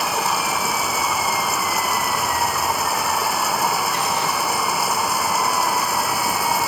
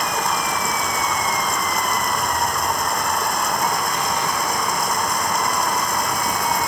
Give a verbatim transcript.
(no speech)